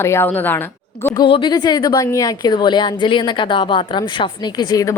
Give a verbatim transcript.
അറിയാവുന്നതാണ്. ഗോപിക ചെയ്ത് ഭംഗിയാക്കിയതുപോലെ അഞ്ജലി എന്ന കഥാപാത്രം ഷഫ്നയ്ക്ക് ചെയ്ത്